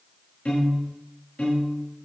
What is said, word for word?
(no speech)